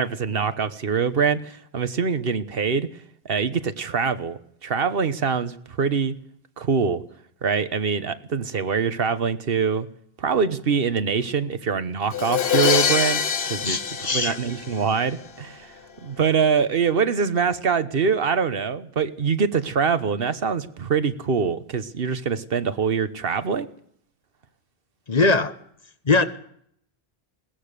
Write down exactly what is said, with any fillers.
if it's a knockoff cereal brand, I'm assuming you're getting paid. Uh, you get to travel. Traveling sounds pretty cool, right? I mean, it doesn't say where you're traveling to. Probably just be in the nation if you're a knockoff cereal brand, because you're probably not nationwide. But uh, yeah, what does this mascot do? I don't know. But you get to travel, and that sounds pretty cool because you're just going to spend a whole year traveling? Yeah. Yeah.